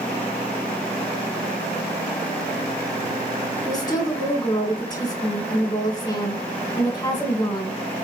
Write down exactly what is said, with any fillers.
There's still the little girl with the teaspoon and the bowl of sand, and the chasm gone.